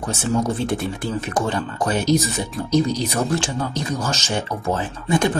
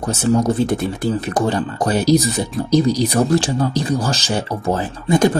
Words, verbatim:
koje se mogu vidjeti na tim figurama, koje je izuzetno ili izobličeno ili loše obojeno. Ne treba